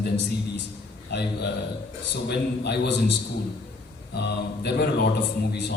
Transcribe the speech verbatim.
then C Ds. I, uh, so when I was in school, uh, there were a lot of movie songs.